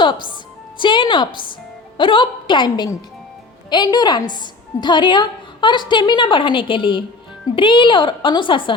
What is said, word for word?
Pushups, chain ups, rope climbing, endurance, धैर्य और stamina बढ़ाने के लिए ड्रिल और अनुशासन।